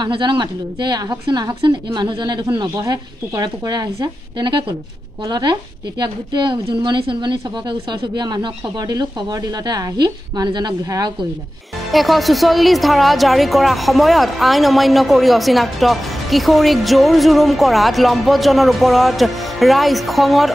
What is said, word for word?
মানুহজনক মাতিলোঁ যে আহকচোন আহকচোন এই মানুহজনে দেখোন নবহে পুকৰে পুকৰে আহিছে তেনেকৈ ক'লোঁ কলতে তেতিয়া গোটেই জোনমণি চোনমণি চবকে ওচৰ চুবুৰীয়া মানুহক খবৰ দিলোঁ খবৰ দিলতে আহি মানুহজনক ঘেৰাও কৰিলে এশ চৌচল্লিছ ধাৰা জাৰি কৰা সময়ত আইন অমান্য কৰি অচিনাক্ত কিশোৰীক জোৰ জুৰুম কৰাত লম্পটজনৰ ওপৰত ৰাইজ খঙত